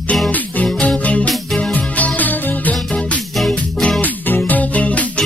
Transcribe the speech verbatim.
(no speech)